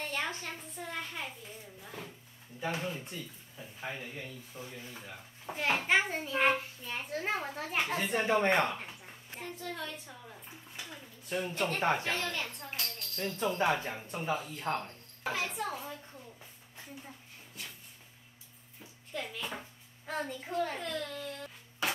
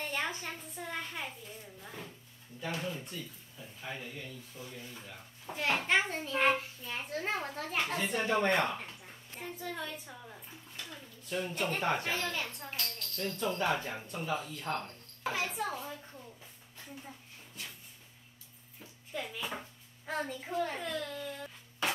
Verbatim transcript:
摇箱子是在害别人吗？你当初你自己很开的，愿意说愿意的啊。对，当时你还你还说那我都加二十。现在都没有。剩最后一抽了。真中大奖。还有两抽，还有两抽。真中大奖，中到一号哎。还中我会哭。真的。对，没有。哦，你哭了。